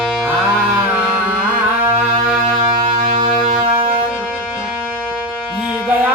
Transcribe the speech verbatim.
(no speech)